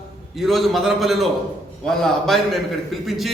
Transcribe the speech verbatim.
ఈరోజు మదనపల్లిలో వాళ్ళ అబ్బాయిని మేము ఇక్కడికి పిలిపించి